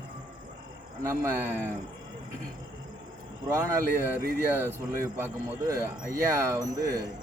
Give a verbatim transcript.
நம்ம புராண ரீதியாக சொல்லி பார்க்கும்போது ஐயா வந்து